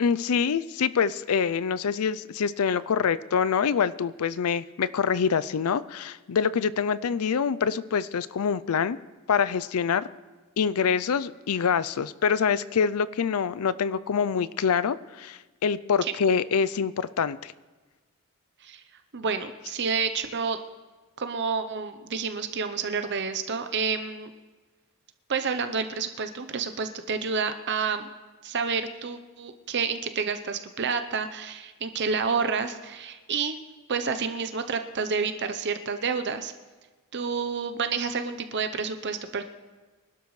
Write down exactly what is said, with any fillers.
Mm, sí, sí, pues eh, no sé si, es- si estoy en lo correcto o no, igual tú pues me, me corregirás si no. De lo que yo tengo entendido, un presupuesto es como un plan para gestionar ingresos y gastos, pero ¿sabes qué es lo que no, no tengo como muy claro? El por ¿Qué? qué es importante. Bueno, sí, de hecho, como dijimos que íbamos a hablar de esto, em, pues hablando del presupuesto, un presupuesto te ayuda a saber tú qué, en qué te gastas tu plata, en qué la ahorras y pues asimismo tratas de evitar ciertas deudas. ¿Tú manejas algún tipo de presupuesto